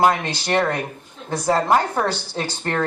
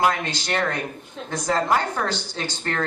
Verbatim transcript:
mind me sharing is that my first experience